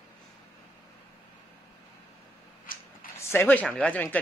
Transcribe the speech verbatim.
谁会想留在这边跟